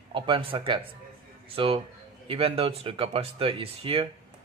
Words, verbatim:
open sockets. So even though the capacitor is here,